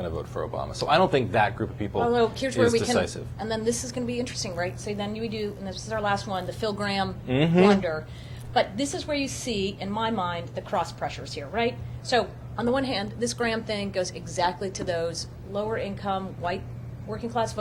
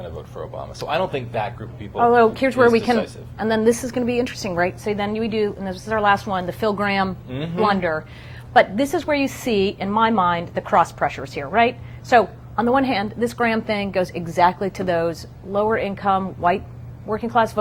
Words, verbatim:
going to vote for Obama. So I don't think that group of people oh, well, here's is where we decisive. Can, and then this is going to be interesting, right? So then we do, and this is our last one, the Phil Gramm mm-hmm. blunder. But this is where you see, in my mind, the cross pressures here, right? So on the one hand, this Graham thing goes exactly to those lower income, white, working class voters